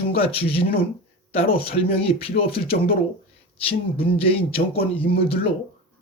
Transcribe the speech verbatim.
태풍과 지진은 따로 설명이 필요 없을 정도로 친문재인 정권 인물들로